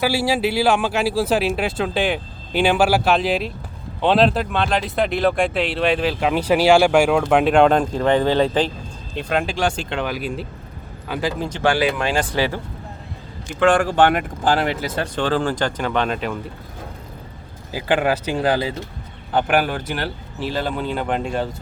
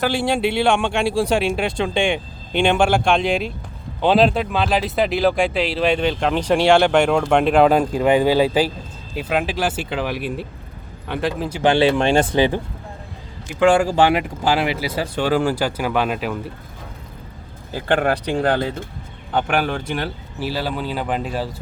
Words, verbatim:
Petrol engine ఢిల్లీలో అమ్మకానికి ఉంది సార్. ఇంట్రెస్ట్ ఉంటే ఈ నెంబర్లకు కాల్ చేయరి. ఓనర్ తోటి మాట్లాడిస్తే డీలోకి అయితే ఇరవై ఐదు వేలు కమిషన్ ఇవ్వాలి. బై రోడ్ బండి రావడానికి ఇరవై ఐదు వేలు అవుతాయి. ఈ ఫ్రంట్ గ్లాస్ ఇక్కడ వలిగింది, అంతకుమించి బండ్లో ఏం మైనస్ లేదు. ఇప్పటివరకు బానెట్కు పానం పెట్టలేదు సార్, షోరూమ్ నుంచి వచ్చిన బానెటే ఉంది. ఎక్కడ రస్టింగ్ రాలేదు. అప్రాన్లు ఒరిజినల్, నీళ్ళలో మునిగిన బండి కాదు.